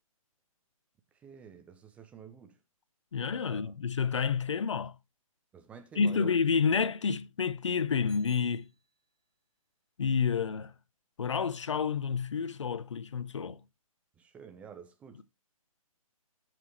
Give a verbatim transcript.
Okay, das ist ja schon mal gut. Ja, ja, das ist ja dein Thema. Das ist mein Thema, Siehst du, jo. wie, wie nett ich mit dir bin, wie, wie äh, vorausschauend und fürsorglich und so. Schön, ja, das ist gut.